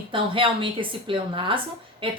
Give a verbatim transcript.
Então, realmente, esse pleonasmo é